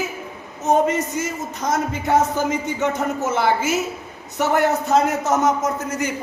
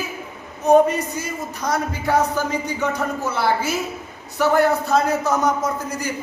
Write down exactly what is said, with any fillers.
OBC उत्थान विकास समिति गठनको लागि सबै स्थानीय तहमा प्रतिनिधि